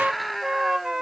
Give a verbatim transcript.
(no speech)